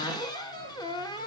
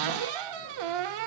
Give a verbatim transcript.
(no speech)